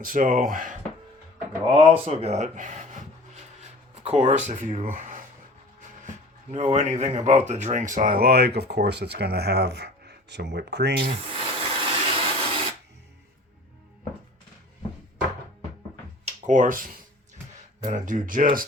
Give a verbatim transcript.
So we've also got, of course, if you know anything about the drinks I like, of course it's going to have some whipped cream. Of course, I'm going to do just